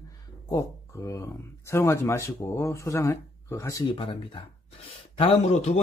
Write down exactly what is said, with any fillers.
꼭 그 사용하지 마시고 소장을 그 하시기 바랍니다. 다음으로 두 번째